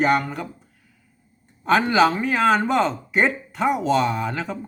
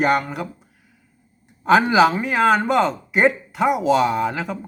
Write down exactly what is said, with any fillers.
อย่างนะครับอันหลังนี่อ่านว่าเกตทวานะครับ